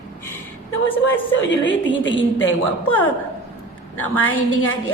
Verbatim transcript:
Na wasa-wasa je lah, terintih-intih buat apa. Nak main dengan adik